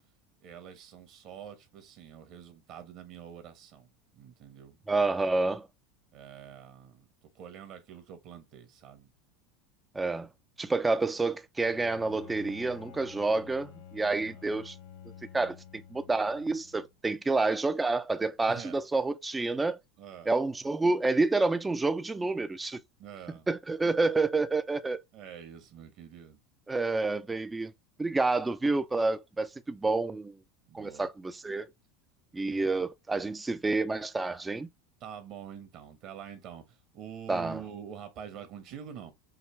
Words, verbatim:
elas são só, tipo assim, é o resultado da minha oração, entendeu? Aham. É, tô colhendo aquilo que eu plantei, sabe? É. Tipo aquela pessoa que quer ganhar na loteria, nunca joga, e aí Deus, assim, cara, você tem que mudar isso, você tem que ir lá e jogar, fazer parte da É, sua rotina. É é, um jogo, é literalmente um jogo de números. é, é isso, meu querido. É, baby. Obrigado, viu? Pela, é sempre bom conversar Boa. com você. E uh, a gente se vê mais tarde, hein? Tá bom, então. Até lá, então. Tá. O, o rapaz vai contigo, não?